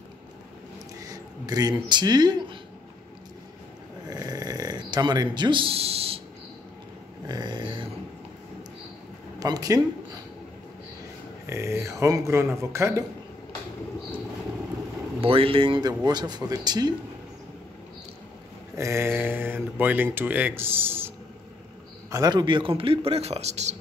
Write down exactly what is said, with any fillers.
green tea, uh, tamarind juice, uh, pumpkin, uh, homegrown avocado, boiling the water for the tea, and boiling two eggs. And that will be a complete breakfast.